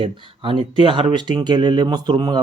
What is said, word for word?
आणि ते हार्वेस्टिंग केलेले मशरूम मग